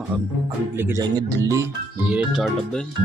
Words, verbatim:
अब फ्रूट लेके जाएंगे दिल्ली। ये चार डब्बे।